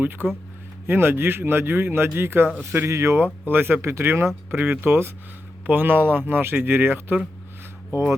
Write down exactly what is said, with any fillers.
Лудько і Надіж, Надю, Надійка Сергійова, Леся Петрівна, привітос, погнала наш директор. От.